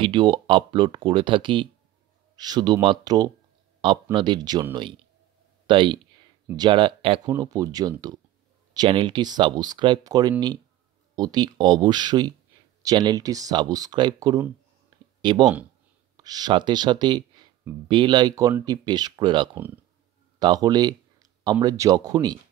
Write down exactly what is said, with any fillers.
Video upload করে থাকি শুধুমাত্র আপনাদের জন্যই। তাই যারা এখনও পর্যন্ত চ্যানেলটি সাবস্ক্রাইব করেননি অতি অবশ্যই চ্যানেলটি সাবস্ক্রাইব করুন এবং সাথে সাথে বেল আইকনটি প্রেস করে রাখুন। তাহলে আমরা যখনই